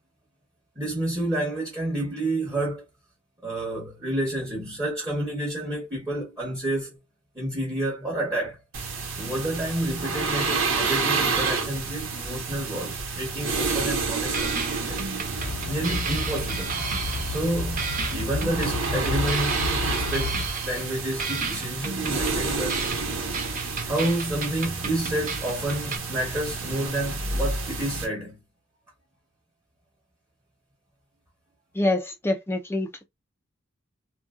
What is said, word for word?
Dismissive language can deeply hurt uh, relationships. Such communication make people unsafe, inferior, or attacked. Over the time, repeated neg- negative interaction create emotional walls, making open and honest communication nearly impossible. So, even the disagreement, respect languages is essentially maintained by how something is said often matters more than what it is said. Yes, definitely.